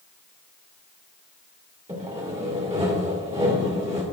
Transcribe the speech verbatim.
(no speech)